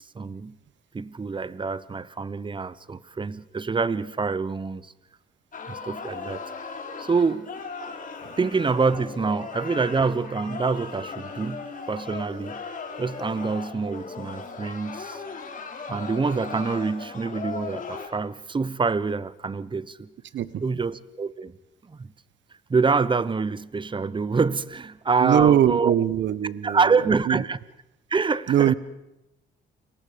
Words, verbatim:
some people like that, my family and some friends, especially the far away ones and stuff like that. So thinking about it now, I feel like that's what I'm that's what I should do personally. Just hang out more with my friends and the ones that I cannot reach, maybe the ones that are far so far away that I cannot get to. We'll just call them. And though that that's not really special though, but No, uh no, but no, no, I no. don't know. No, no,